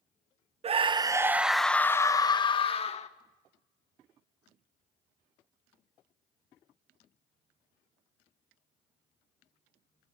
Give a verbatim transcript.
(no speech)